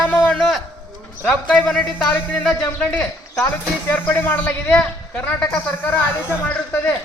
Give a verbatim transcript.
ಗ್ರಾಮವನ್ನು ರಬಕೈಬನಹಟ್ಟಿ ತಾಲೂಕಿನಿಂದ ಜಮಖಂಡಿ ತಾಲೂಕಿಗೆ ಸೇರ್ಪಡೆ ಮಾಡಲಾಗಿದೆ. ಕರ್ನಾಟಕ ಸರ್ಕಾರ ಆದೇಶ ಮಾಡಿರುತ್ತದೆ.